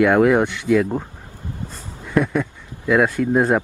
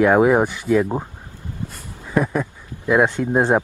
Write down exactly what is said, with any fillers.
biały od śniegu. Teraz inne zapachy.